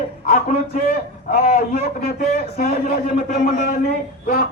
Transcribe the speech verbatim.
अकलूजचे युवक नेते सयाजीराजे मित्र मंडळांनी